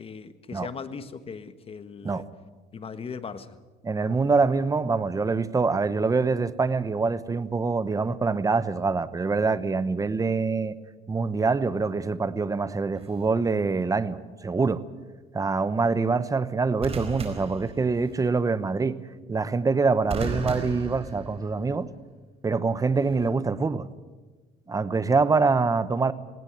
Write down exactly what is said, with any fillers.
que, que no. sea más visto que, que el, no. el Madrid y el Barça. En el mundo ahora mismo, vamos, yo lo he visto, a ver, yo lo veo desde España, que igual estoy un poco, digamos, con la mirada sesgada, pero es verdad que a nivel de mundial yo creo que es el partido que más se ve de fútbol del año, seguro. O sea, un Madrid-Barça al final lo ve todo el mundo, o sea, porque es que de hecho yo lo veo en Madrid. La gente queda para ver el Madrid-Barça con sus amigos, pero con gente que ni le gusta el fútbol. Aunque sea para tomar